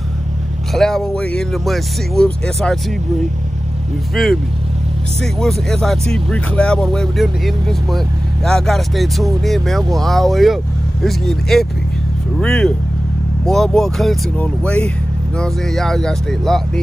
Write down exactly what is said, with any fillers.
Cloud way in the mud, six whips, S R T breed. You feel me? Six whips and S R T breed collab on the way with them the end of this month. Y'all gotta stay tuned in, man. I'm going all the way up. It's getting epic, for real. More and more content on the way. You know what I'm saying? Y'all gotta stay locked in.